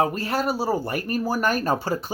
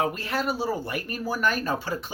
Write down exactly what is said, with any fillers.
Uh, we had a little lightning one night, and I'll put a clip